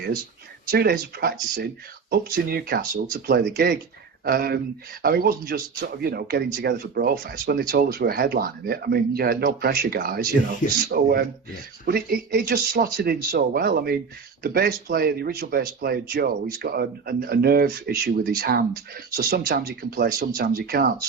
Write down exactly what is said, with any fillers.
years, two days of practicing, up to Newcastle to play the gig. Um, I mean, it wasn't just sort of, you know, getting together for Brofest. When they told us we were headlining it, I mean, yeah, no pressure, guys, you know. yeah, so, um, yeah. But it, it, it just slotted in so well. I mean, the bass player, the original bass player, Joe, he's got a, a, a nerve issue with his hand. So sometimes he can play, sometimes he can't.